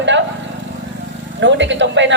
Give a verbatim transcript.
నూటికి తొంభై